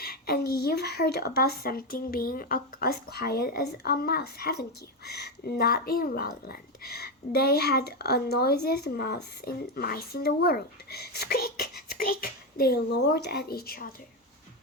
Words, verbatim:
And you've heard about something being as quiet as a mouse, haven't you? Not in Rowland. They had a noisiest mouse in mice in the world. Squeak, squeak, they roared at each other.